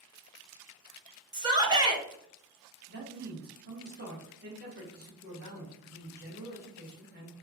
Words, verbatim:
Stop it! That means, from the start, Think effort to secure balance between general education and